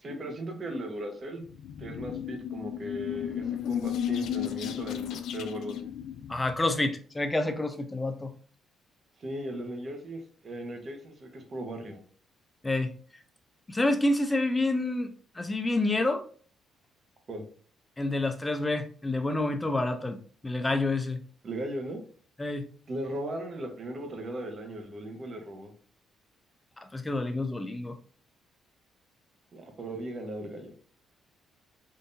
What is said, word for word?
Sí, pero siento que el de Duracell es más fit, como que ese compa tiene entrenamiento del boxeo o algo así. Ajá, CrossFit. Se ve que hace CrossFit el vato. Sí, el de New Jersey, en el Jason se ve que es puro barrio. Ey. ¿Sabes quién se ve bien, así bien ñero? ¿Cuál? El de las tres B, el de bueno, bonito, barato, el, el gallo ese. El gallo, ¿no? Ey. Le robaron en la primera botargada del año, el Duolingo le robó. Ah, pues que Duolingo es Duolingo. No, pero había ganado el gallo.